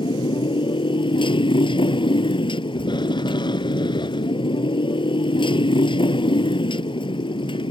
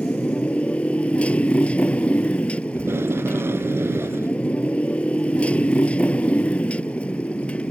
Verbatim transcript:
(no speech)